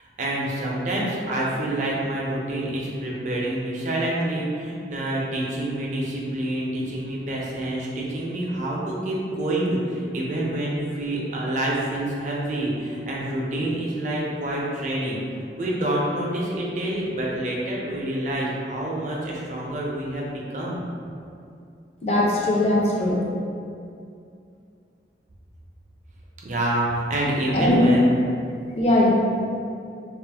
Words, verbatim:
And sometimes I feel like my routine is preparing me silently, uh, teaching me discipline, teaching me patience, teaching me how to keep going even when fe- uh, life feels heavy. And routine is like quiet training. We don't notice it daily, but later we realize how much stronger we have become. That's true, that's true. Yeah, and even And when yeah,